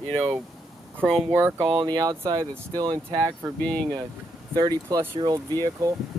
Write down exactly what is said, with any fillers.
you know, chrome work all on the outside that's still intact for being a thirty plus year old vehicle.